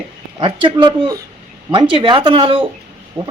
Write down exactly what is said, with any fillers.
అర్చకులకు మంచి వేతనాలు